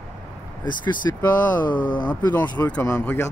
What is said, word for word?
Est-ce que c'est pas euh, un peu dangereux quand même? Regardez.